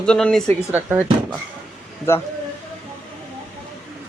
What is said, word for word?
জন্য নিচে কিছু রাখতে হইতো না। যা